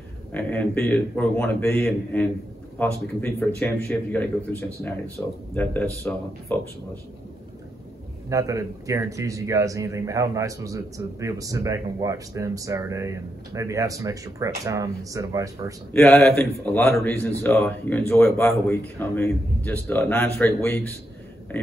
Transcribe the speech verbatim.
and be where we want to be and, and possibly compete for a championship, you got to go through Cincinnati. So that that's uh, the focus of us. Not that it guarantees you guys anything, but how nice was it to be able to sit back and watch them Saturday and maybe have some extra prep time instead of vice versa? Yeah, I think a lot of reasons uh, you enjoy a bye week. I mean, just uh, nine straight weeks.